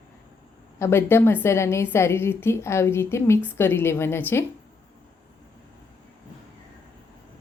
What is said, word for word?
આ બધા મસાલાને સારી રીતે આવી રીતે મિક્સ કરી લેવાના છે.